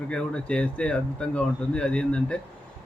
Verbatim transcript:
కూడా చేస్తే అద్భుతంగా ఉంటుంది. అది ఏంటంటే